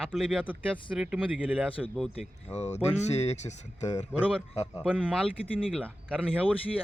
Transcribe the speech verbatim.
आपले बी आता त्याच रेटमध्ये गेलेले असावेत बहुतेक, पण एकशे सत्तर बरोबर. पण माल किती निघला, कारण ह्या वर्षी